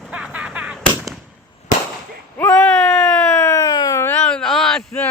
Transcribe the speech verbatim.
Wow, that was awesome.